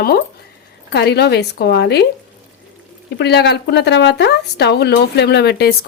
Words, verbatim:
మనము కర్రీలో వేసుకోవాలి. ఇప్పుడు ఇలా కలుపుకున్న తర్వాత స్టవ్ లో ఫ్లేమ్లో పెట్టేసుకో